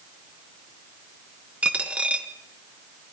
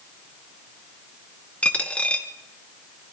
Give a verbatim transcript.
(no speech)